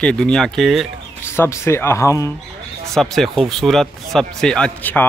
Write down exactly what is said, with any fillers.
के दुनिया के सबसे अहम, सबसे खूबसूरत, सबसे अच्छा